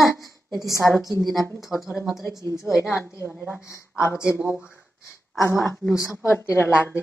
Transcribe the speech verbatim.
त्यति साह्रो किन्दिनँ पनि थोरै थोरै मात्रै किन्छु हैन। अनि त्यही भनेर अब चाहिँ म अब आफ्नो सफरतिर लाग्दै